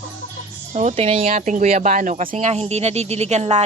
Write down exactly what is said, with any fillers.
Oh, tingnan yung ating guyabano kasi nga hindi nadidiligan lagi.